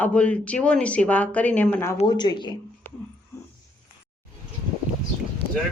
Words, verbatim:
અબોલ જીવોની સેવા કરીને મનાવવો જોઈએ. જય